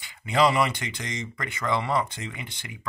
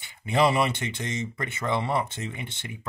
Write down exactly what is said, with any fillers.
And the R nine twenty-two British Rail Mark two Intercity